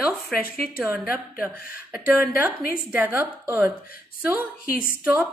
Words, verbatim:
of freshly turned up, uh, turned up means dug up earth. So he stopped